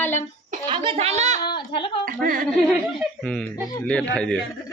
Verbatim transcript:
अगं झालं झालं का लेट आहे.